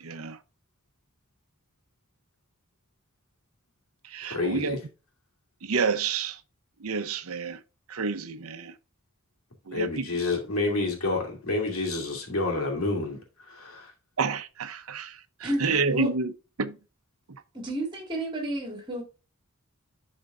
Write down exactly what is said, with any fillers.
Yeah. Crazy. We got, yes. Yes, man. Crazy, man. We maybe people... Jesus. Maybe he's going. Maybe Jesus is going to the moon. Do you think anybody who